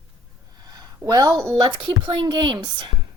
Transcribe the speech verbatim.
Well, let's keep playing games.